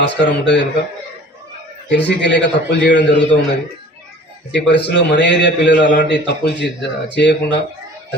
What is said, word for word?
ఆస్కారం ఉంటుంది కనుక తెలిసి తెలియక తప్పులు చేయడం జరుగుతూ ఉన్నది. ఈ పరిస్థితుల్లో మన ఏరియా పిల్లలు అలాంటి తప్పులు చేయకుండా